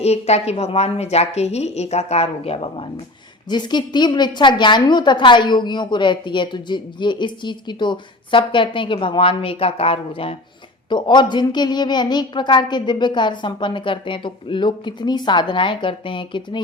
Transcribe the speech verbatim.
एकता की भगवान में जाके ही एकाकार हो गया भगवान में, जिसकी तीव्र इच्छा ज्ञानियों तथा योगियों को रहती है। तो ये इस चीज की तो सब कहते हैं कि भगवान में एकाकार हो जाएं, तो और जिनके लिए वे अनेक प्रकार के दिव्य कार्य संपन्न करते हैं, तो लोग कितनी साधनाएं करते हैं, कितने